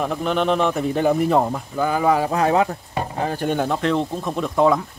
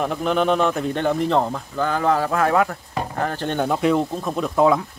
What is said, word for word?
nó nó nó, nó tại vì đây là âm ly nhỏ mà, loa loa là có hai bát thôi, à, cho nên là nó kêu cũng không có được to lắm.